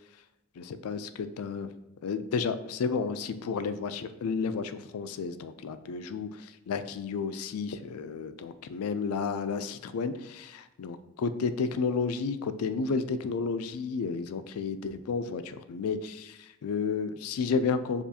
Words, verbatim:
Je ne sais pas, est-ce que tu as... Déjà, c'est bon aussi pour les voitures, les voitures françaises, donc la Peugeot, la Clio aussi, euh, donc même la, la Citroën. Donc, côté technologie, côté nouvelle technologie, euh, ils ont créé des bonnes voitures. Mais euh, si j'ai bien compris,